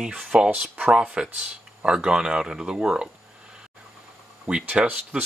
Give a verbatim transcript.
false prophets are gone out into the world. We test the